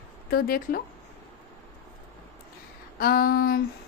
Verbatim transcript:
तो देख लो।